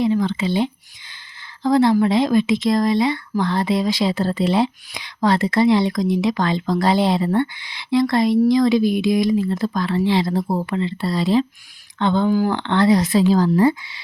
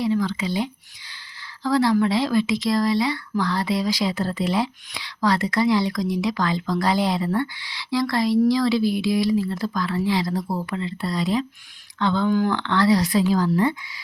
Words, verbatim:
ചെയ്യാൻ മറക്കല്ലേ. അപ്പോൾ നമ്മുടെ വെട്ടിക്കവല മഹാദേവ ക്ഷേത്രത്തിലെ വാതുക്കൽ ഞാലിക്കുഞ്ഞിൻ്റെ പാൽപ്പൊങ്കാലയായിരുന്നു. ഞാൻ കഴിഞ്ഞ ഒരു വീഡിയോയിൽ നിങ്ങളടുത്ത് പറഞ്ഞായിരുന്നു കൂപ്പൺ എടുത്ത കാര്യം. അപ്പം ആ ദിവസം ഇനി വന്ന്